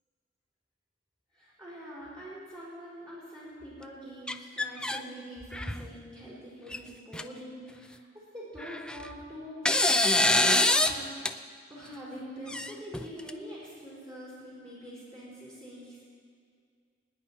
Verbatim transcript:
Oh, yeah, and someone, uh, some people gives like silly reasons saying healthy food is boring, as they don't want to uh, having this. So they give many excuses, like maybe expensive things.